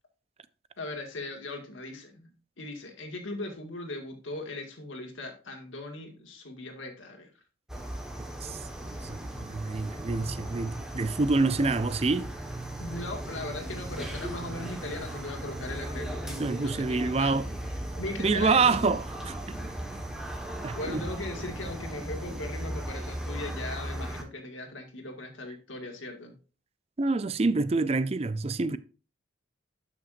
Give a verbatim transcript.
A ver, esa es la última, dice. Y dice, ¿en qué club de fútbol debutó el exfutbolista Andoni Zubirreta? A ver. De, de, de, de fútbol no sé nada, ¿vos sí? No, la verdad es que no, pero era más o menos italiano, porque voy a colocar el apellido. Yo puse Bilbao. ¡Bilbao! Bueno, tengo que decir que aunque me fue con Perry cuando parece tuya, ya me imagino que te quedas tranquilo con esta victoria, ¿cierto? No, yo siempre estuve tranquilo, yo siempre